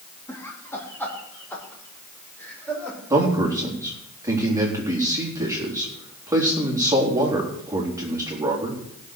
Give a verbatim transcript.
Some persons, thinking them to be sea fishes, place them in salt water, according to Mister Robert.